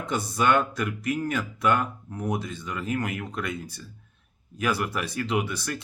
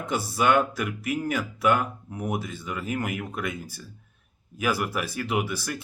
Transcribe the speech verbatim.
За терпіння та мудрість, дорогі мої українці. Я звертаюся і до одеситів,